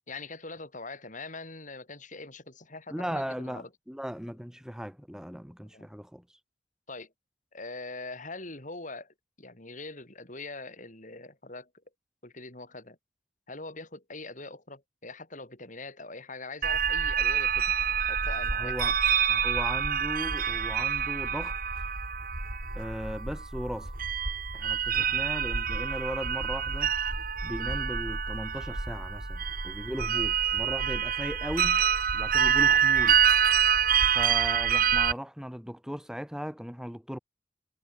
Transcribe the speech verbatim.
يعني كانت ولاده طوعيه تماما، ما كانش في اي مشاكل صحيه حتى في لا الفتره لا دي؟ لا ما كانش في حاجة، لا لا ما كانش في حاجة خالص. طيب، آه، هل هو يعني غير الادويه اللي حضرتك قلت لي ان هو خدها، هل هو بياخد اي ادويه اخرى حتى لو فيتامينات او اي حاجه؟ عايز اعرف اي ادويه بياخدها او حقن او اي هو حاجه. هو عنده هو عنده ضغط آه بس وراثة. احنا اكتشفناه لان لقينا الولد مرة واحدة بينام بال تمنتاشر ساعة مثلا، وبيجيله هبوط مرة واحدة، يبقى فايق قوي وبعد كده يجيله خمول. فلما رحنا للدكتور ساعتها، كان رحنا للدكتور